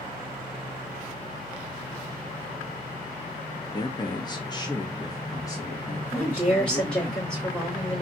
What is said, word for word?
Airbags should, if possible. Oh dear, said Jenkins, revolving the